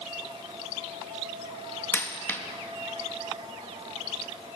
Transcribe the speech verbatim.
(no speech)